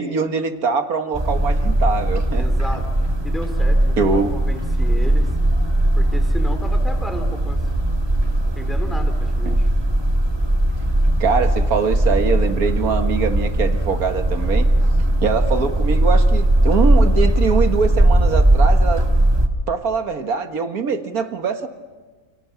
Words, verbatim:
de onde ele tá para um local mais rentável. Exato. E deu certo, eu convenci eles, porque senão tava até agora na poupança, entendendo nada praticamente. Cara, você falou isso aí, eu lembrei de uma amiga minha que é advogada também, e ela falou comigo, acho que um, entre uma e duas semanas atrás, ela, pra falar a verdade, eu me meti na conversa